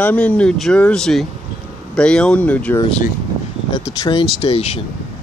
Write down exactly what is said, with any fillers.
I'm in New Jersey, Bayonne, New Jersey, at the train station.